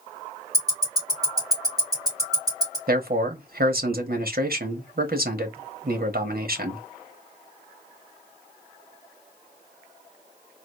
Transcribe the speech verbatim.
Therefore, Harrison's administration represented Negro domination.